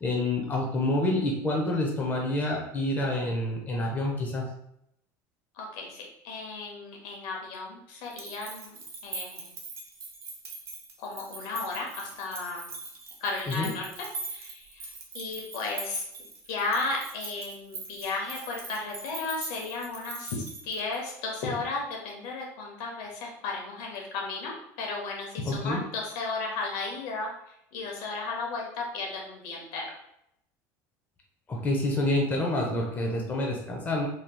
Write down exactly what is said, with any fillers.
en automóvil y cuánto les tomaría ir a en en avión, quizás? Okey, sí. En en avión serían, eh como una hora hasta Carolina del Ujú. Norte. Y, pues, ya en viaje por carretera serían unas diez, doce horas, depende de cuántas veces paremos en el camino, pero bueno, si sumas Okey. doce horas a la ida y doce horas a la vuelta, pierden un día entero. Okey, sí es un día entero más lo que les tome descansar, ¿no?